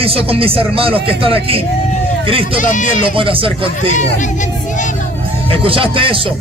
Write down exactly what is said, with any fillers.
hizo con mis hermanos que están aquí, Cristo también lo puede hacer contigo. ¿Escuchaste eso?